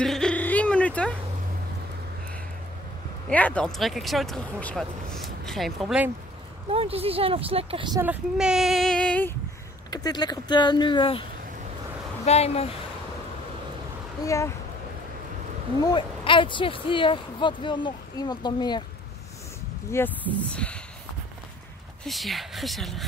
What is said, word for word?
Drie minuten. Ja, dan trek ik zo terug, hoor, schat. Geen probleem. De hondjes die zijn nog lekker gezellig mee. Ik heb dit lekker op de, nu uh, bij me. Ja. Mooi uitzicht hier. Wat wil nog iemand nog meer? Yes. Dus ja, gezellig.